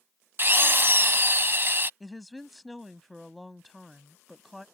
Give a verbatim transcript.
It has been snowing for a long time, but cli-